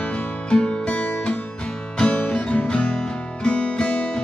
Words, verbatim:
(no speech)